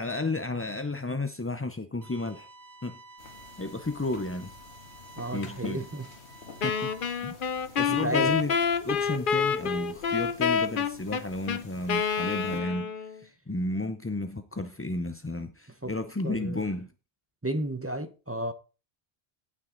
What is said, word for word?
على الاقل على الاقل حمام السباحه مش هيكون فيه ملح، هيبقى فيه كلور يعني. اه مش كده. بس برضه عايزين اوبشن تاني او اختيار تاني بدل السباحه لو انت مش حاببها يعني. ممكن نفكر في ايه مثلا؟ ايه رايك في البينج بونج؟ بينج اي اه